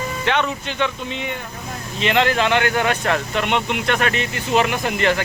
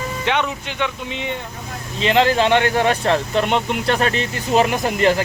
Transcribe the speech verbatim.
त्या रूटचे जर तुम्ही येणारे जाणारे जर असाल तर मग तुमच्यासाठी ती सुवर्ण संधी असा